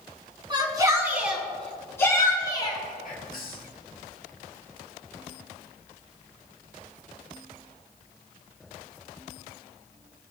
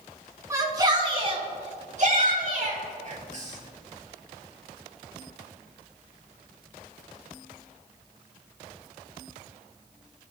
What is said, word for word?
I'll kill you! Get out here!